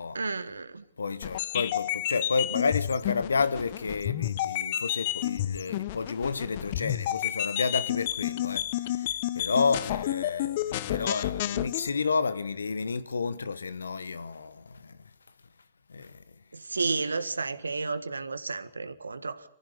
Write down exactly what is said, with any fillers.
Mm. Poi, cioè, poi, cioè, poi magari sono anche arrabbiato perché mi, forse il, il Pokémon si retrocede, forse sono arrabbiato anche per quello, eh. Però, eh, però è un mix di roba che mi devi venire incontro, se no io... eh, eh, Sì, lo sai che io ti vengo sempre incontro.